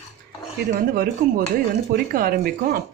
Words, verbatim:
இது வந்து வறுக்கும்போது இது வந்து பொரிக்க ஆரம்பிக்கும்.